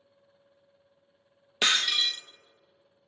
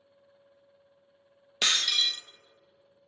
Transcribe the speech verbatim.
(no speech)